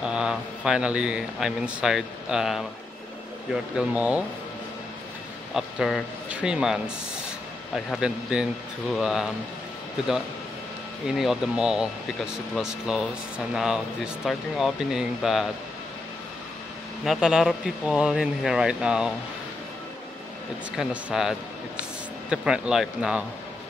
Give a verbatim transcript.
Uh, finally, I'm inside uh, Yorkdale Mall. After three months, I haven't been to um, to the any of the mall because it was closed. So now they're starting opening, but not a lot of people in here right now. It's kind of sad. It's different life now.